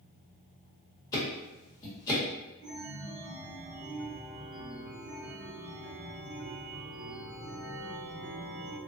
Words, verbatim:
(no speech)